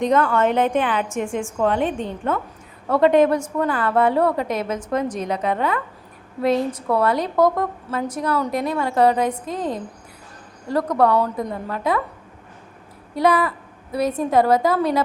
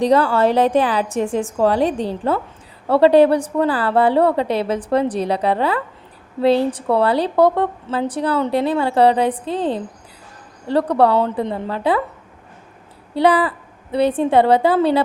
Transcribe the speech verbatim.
కొద్దిగా ఆయిల్ అయితే యాడ్ చేసేసుకోవాలి. దీంట్లో ఒక టేబుల్ స్పూన్ ఆవాలు, ఒక టేబుల్ స్పూన్ జీలకర్ర వేయించుకోవాలి. పోపు మంచిగా ఉంటేనే మన కర్డ్ రైస్కి లుక్ బాగుంటుందన్నమాట. ఇలా వేసిన తర్వాత మినప